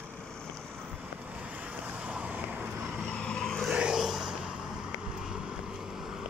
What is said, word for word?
(no speech)